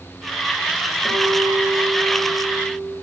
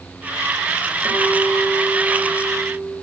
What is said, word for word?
(no speech)